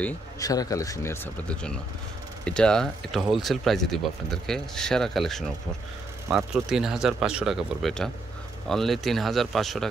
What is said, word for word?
সেরা কালেকশন নিয়ে আসছে আপনাদের জন্য। এটা একটা হোলসেল প্রাইসে দিব আপনাদেরকে সেরা কালেকশনের উপর, মাত্র তিন হাজার পাঁচশো টাকা পড়বে। এটা অনলি তিন হাজার পাঁচশো টাকা।